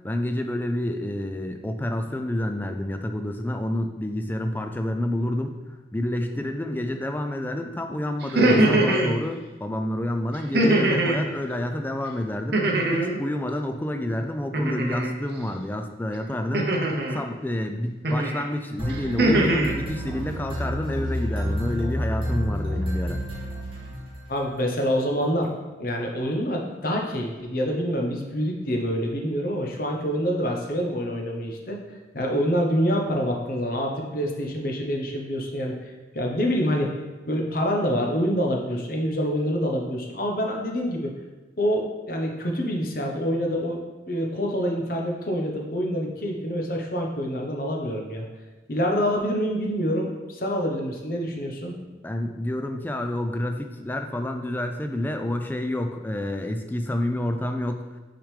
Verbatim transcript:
Ben gece böyle bir e, operasyon düzenlerdim yatak odasına. Onu bilgisayarın parçalarını bulurdum. Birleştirirdim. Gece devam ederdim. Tam uyanmadığım sabaha doğru babamlar uyanmadan gece koyar öyle hayata devam ederdim. Hiç uyumadan okula giderdim. Okulda bir yastığım vardı. Yastığa yatardım. Sab e, başlangıç ziliyle uyurdum. Bitiş ziliyle kalkardım evime giderdim. Öyle bir hayatım vardı benim bir ara. Abi mesela o zamanlar yani oyunlar daha keyifli ya da bilmiyorum biz büyüdük diye böyle bilmiyorum ama şu anki oyunları da ben severim oyun oynamayı işte. Yani oyunlar dünya para baktığın zaman artık PlayStation beşe de erişebiliyorsun yani. Yani ne bileyim hani böyle paran da var, oyun da alabiliyorsun, en güzel oyunları da alabiliyorsun. Ama ben dediğim gibi o yani kötü bilgisayarda oynadığım, o e, kodalı internette oynadığım oyunların keyfini mesela şu anki oyunlardan alamıyorum ya. İleride alabilir miyim bilmiyorum. Sen alabilir misin? Ne düşünüyorsun? Ben diyorum ki abi o grafikler falan düzelse bile o şey yok. Ee, eski samimi ortam yok.